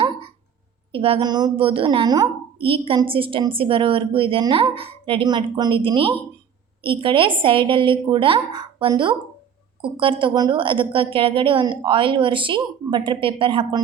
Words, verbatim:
ಇವಾಗ ನೋಡ್ಬೋದು ನಾನು ಈ ಕನ್ಸಿಸ್ಟೆನ್ಸಿ ಬರೋವರೆಗೂ ಇದನ್ನು ರೆಡಿ ಮಾಡ್ಕೊಂಡಿದ್ದೀನಿ. ಈ ಕಡೆ ಸೈಡಲ್ಲಿ ಕೂಡ ಒಂದು ಕುಕ್ಕರ್ ತೊಗೊಂಡು ಅದಕ್ಕೆ ಕೆಳಗಡೆ ಒಂದು ಆಯಿಲ್ ಒರೆಸಿ ಬಟರ್ ಪೇಪರ್ ಹಾಕ್ಕೊಂಡು